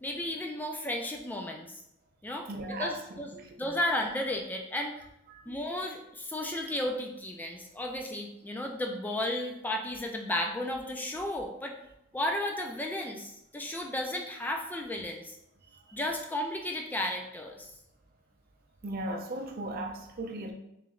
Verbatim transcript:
maybe even more friendship moments, you know, Yeah, because those, absolutely. those are underrated, and more social chaotic events. Obviously, you know, the ball parties are the backbone of the show, but what about the villains? The show doesn't have full villains, just complicated characters. Yeah, so true. Absolutely